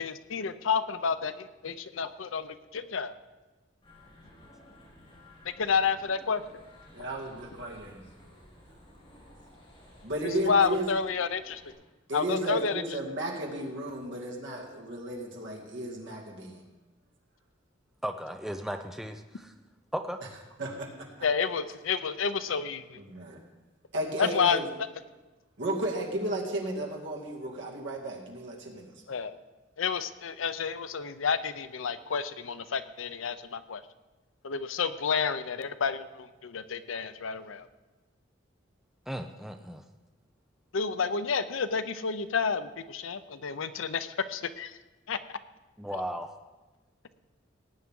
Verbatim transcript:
is Peter talking about that they should not put on the Gentiles? They could not answer that question. That was a good question. But this is why I was thoroughly uninterested. I was thoroughly uninterested. It's a Maccabee room, but it's not related to like is Maccabee. Okay, is mac and cheese. Okay. Yeah, it was, it was, it was so easy. Hey, That's hey, why. Hey, I, real quick, hey, give me like ten minutes. I'm gonna go on mute real quick. I'll be right back. Give me like ten minutes. Yeah, it was. It, it was so easy. I didn't even like question him on the fact that they didn't answer my question, but it was so glaring that everybody in the room knew that they danced right around. Mm, mm, mm. Dude was like, "Well, yeah, good. Thank you for your time, people champ," and then went to the next person. Wow.